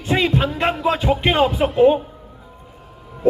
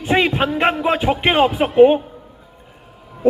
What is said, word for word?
굉장히 반감과 적개가 없었고